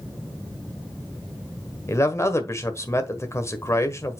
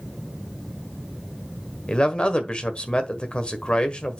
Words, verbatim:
Eleven other bishops met at the consecration of